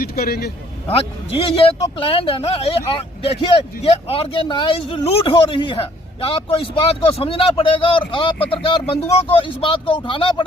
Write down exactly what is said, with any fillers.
करेंगे। हाँ जी, ये तो प्लान है ना। देखिए, ये ऑर्गेनाइज्ड लूट हो रही है, आपको इस बात को समझना पड़ेगा और आप पत्रकार बंधुओं को इस बात को उठाना पड़ेगा।